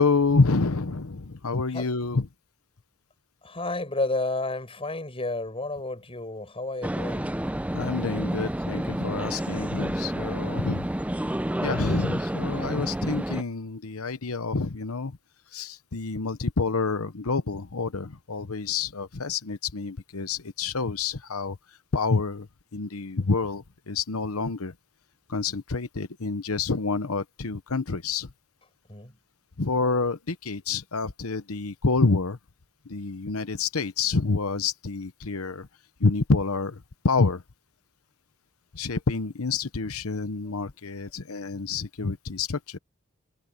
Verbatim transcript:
Hello, how are Hi, you? hi, brother. I'm fine here. What about you? How are you doing? I'm doing good. Thank you for asking. So, yeah, so I was thinking the idea of, you know, the multipolar global order always uh, fascinates me because it shows how power in the world is no longer concentrated in just one or two countries. Mm, For decades after the Cold War, the United States was the clear unipolar power, shaping institution, markets, and security structure.